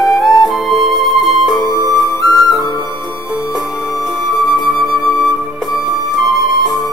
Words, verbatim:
(no speech)